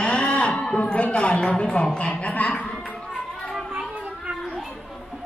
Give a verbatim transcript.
ดูไว้ก่อนเราไปบอกกันนะคะ